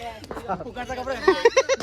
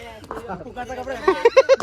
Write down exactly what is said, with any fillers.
कपड़ा